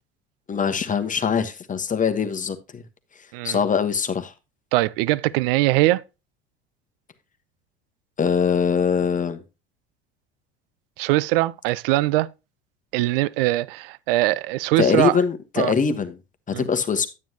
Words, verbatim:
مش مش عارف هستبعد ايه بالظبط يعني. مم. صعبة قوي الصراحة. طيب اجابتك النهائيه هي أه... سويسرا، ايسلندا، الن... آه... آه... سويسرا. تقريبا اه. تقريبا مم. هتبقى سويسرا.